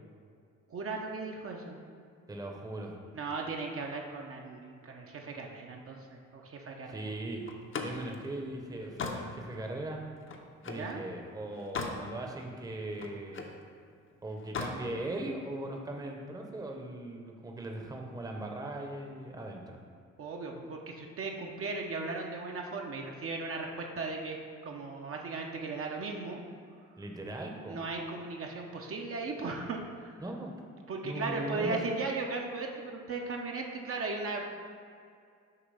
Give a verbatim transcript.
¿Juras lo que dijo eso? Te lo juro. No, tienen que hablar con el, con el jefe de carrera entonces, o jefa de carrera. Sí, hablé con el jefe y dice, o sea, el jefe de carrera, y ¿Ya? dije, o lo hacen que. O que cambie él, o nos cambie el profe, o el- como que les dejamos como la embarrada ahí adentro. Obvio, porque si ustedes cumplieron y hablaron de buena forma y reciben una respuesta de que como básicamente que le da lo mismo, Literal, no po. hay comunicación posible ahí, po. No, po. Porque No, claro, él no, podría no decir, pasó. ya, yo cambio esto, pero ustedes cambian esto, y claro, hay una